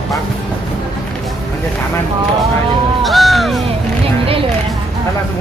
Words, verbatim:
ปั๊บมันจะสามารถหมุนออกได้เลยนี่หมุนอย่างนี้ได้เลยนะคะถ้าเรา